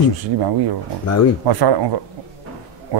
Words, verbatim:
Je me suis dit, ben oui, on, bah oui. on va faire... On va,